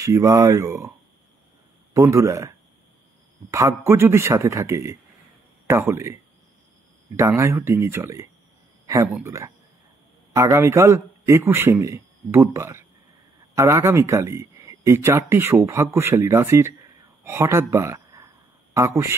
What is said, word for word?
শিবায়। বন্ধুরা, ভাগ্য যদি সাথে থাকে তাহলে ডাঙায়ও ডিঙি চলে। হ্যাঁ বন্ধুরা, আগামীকাল একুশে মে বুধবার, আর আগামীকালই এই চারটি সৌভাগ্যশালী রাশির হঠাৎ বা আকস্মিক